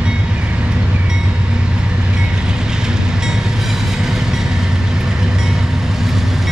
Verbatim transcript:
(no speech)